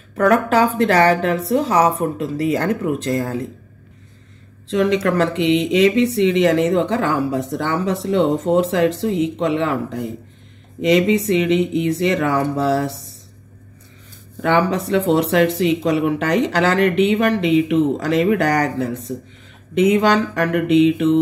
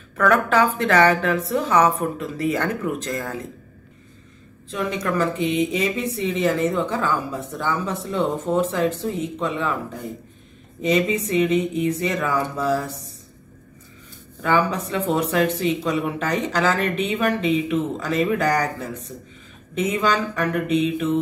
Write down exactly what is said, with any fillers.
Product of the diagonals half ఉంటుంది అని prove చేయాలి. చూడండి ఇక్కడ మనకి ఏబిసిడి అనేది ఒక రాంబస్. రాంబస్లో ఫోర్ సైడ్స్ ఈక్వల్గా ఉంటాయి. ABCD is a rhombus. రాంబస్లో four sides ఈక్వల్గా ఉంటాయి. అలానే డి వన్ డి టూ అనేవి diagonals. D one and D two